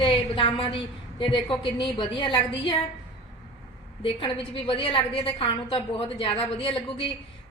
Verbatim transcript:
ਤੇ ਬਦਾਮਾਂ ਦੀ ਤੇ ਦੇਖੋ ਕਿੰਨੀ ਵਧੀਆ ਲੱਗਦੀ ਹੈ, ਦੇਖਣ ਵਿੱਚ ਵੀ ਵਧੀਆ ਲੱਗਦੀ ਹੈ ਤੇ ਖਾਣ ਨੂੰ ਤਾਂ ਬਹੁਤ ਜ਼ਿਆਦਾ ਵਧੀਆ ਲੱਗੂਗੀ।